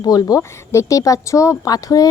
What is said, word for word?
বলবো। দেখতেই পাচ্ছ পাথরের